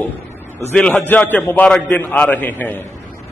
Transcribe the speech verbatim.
जिलहज्जा के मुबारक दिन आ रहे हैं।